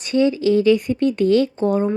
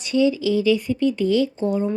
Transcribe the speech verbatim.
মাছের এই রেসিপি দিয়ে গরম